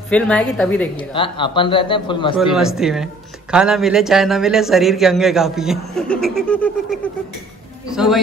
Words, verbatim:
Film आएगी तभी देखिएगा। हाँ, अपन रहते हैं फुल मस्ती फुल मस्ती में, खाना मिले चाहे ना मिले, शरीर के अंगे काफी है। so,